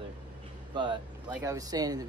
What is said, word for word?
But like I was saying in the